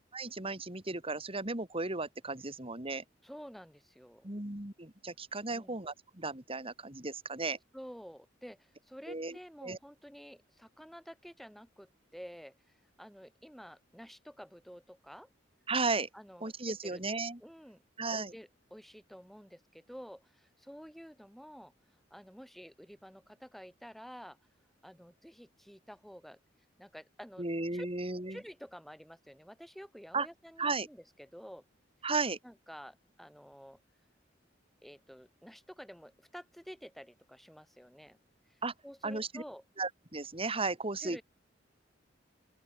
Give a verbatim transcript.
毎日毎日見てるから、それは目も肥えるわって感じですもんね。そうなんですよ。うーん、じゃ、聞かないうん。方が損だみたいな感じですかね。そう、で、それっえてもうえ。ほんとに魚だけじゃなくって、あの、今、梨とか葡萄とか、はい、あの、美味しい出てるですよね。うん、置はい。いてる美味しいと思うんですけど、そういうのも、あの、もし売り場の方がいたら、あの、ぜひ聞いた方が、なんか、あへの、ちゅ種え。類とかもありますよね。私よく八百あ、屋さんに行はい。くんですけど、はい。なんか、あのえっと、梨とかでもふたつ出てたりとかしますよね。あ、そうすあの、種類るとがあるんですね。はい、香水種類